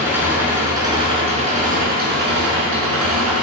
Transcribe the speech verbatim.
(no speech)